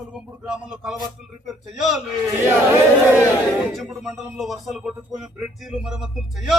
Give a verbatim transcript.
గుంపుడు గ్రామంలో కలవర్తులు రిపేర్ చేయాలి. చింపుడు మండలంలో వర్షాలు కొట్టుకుని బ్రిడ్జీలు మరమ్మతులు చేయాలి.